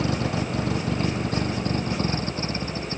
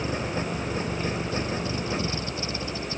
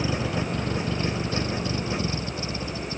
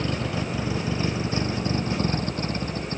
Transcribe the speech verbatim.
(no speech)